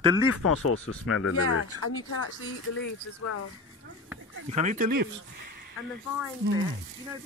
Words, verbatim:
The leaf must also smell a little bit. Yeah, and you can actually eat the leaves as well. You can eat the leaves? And the vine bit, mm. you know.